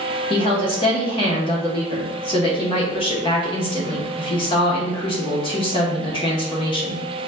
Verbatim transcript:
He held a steady hand on the lever, so that he might push it back instantly if he saw in the crucible too sudden a transformation.